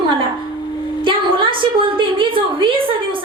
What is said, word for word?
मला त्या मुलाशी बोलते मी जो वीस दिवस